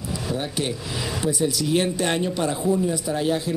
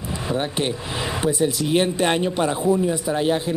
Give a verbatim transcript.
¿verdad? Que pues el siguiente año para junio estará ya